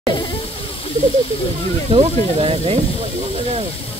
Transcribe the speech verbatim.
You were talking about me.